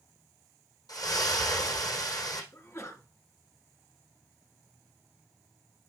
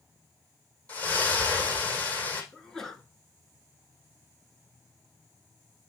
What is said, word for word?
(no speech)